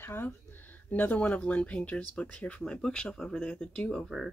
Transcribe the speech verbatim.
have another one of Lynn Painter's books here from my bookshelf over there, The Do-Over.